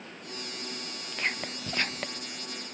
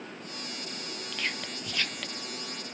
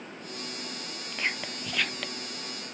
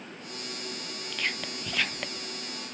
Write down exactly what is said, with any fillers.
Can't, can't.